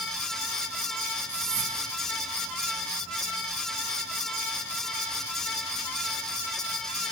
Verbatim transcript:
(no speech)